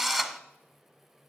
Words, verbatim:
(no speech)